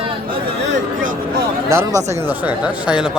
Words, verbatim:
দারুণ বাচ্চা কিন্তু দর্শক, একটা শাহিওয়াল